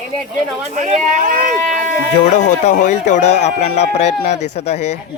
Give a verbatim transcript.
जेवढं होता होईल तेवढं आपल्याला प्रयत्न दिसत आहे.